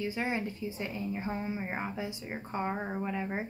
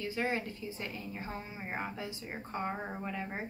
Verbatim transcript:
diffuser and diffuse it in your home or your office or your car or whatever.